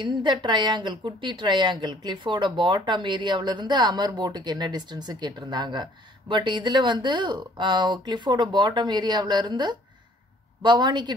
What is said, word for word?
இந்த ட்ரையாங்கிள் குட்டி triangle கிளிஃபோட bottom ஏரியாவில இருந்து அமர் போட்டுக்கு என்ன டிஸ்டன்ஸ் கேட்டிருந்தாங்க. பட் இதுல வந்து கிளிஃபோட பாட்டம் ஏரியாவில இருந்து பவானிக்கு